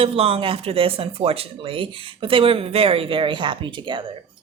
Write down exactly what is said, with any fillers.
live long after this, unfortunately, but they were very, very happy together.